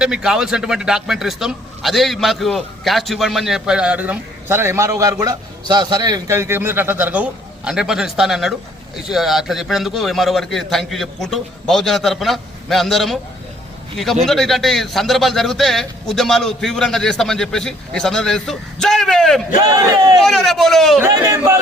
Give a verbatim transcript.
మీకు కావాల్సినటువంటి డాక్యుమెంటరీ ఇస్తాం, అదే మాకు క్యాష్ ఇవ్వమని చెప్పి అడిగినాం. సరే ఎంఆర్ఓ గారు కూడా సరే ఇంకా ఎనిమిది అట్లా జరగవు, హండ్రెడ్ పర్సెంట్ ఇస్తానని అన్నాడు. అట్లా చెప్పినందుకు ఎంఆర్ఓ గారికి థ్యాంక్ యూ చెప్పుకుంటూ బహుజన తరఫున మేము అందరము ఇక ముందట ఇట్లాంటి సందర్భాలు జరిగితే ఉద్యమాలు తీవ్రంగా చేస్తామని చెప్పేసి ఈ సందర్భం చేస్తూ జై భీమ్.